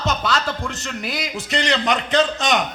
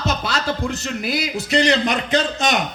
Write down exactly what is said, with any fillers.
पाता पुरुषुन्नी उसके लिए मरकर